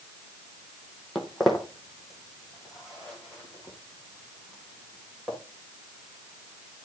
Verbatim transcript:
(no speech)